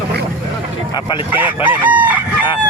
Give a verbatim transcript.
Papalit kayo, palit. Ah.